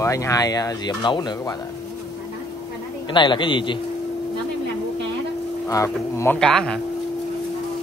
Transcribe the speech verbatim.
Anh hai dì em nấu nữa các bạn ạ. Cái này là cái gì chị? Nấu em làm mua cá đó. À, món cá hả?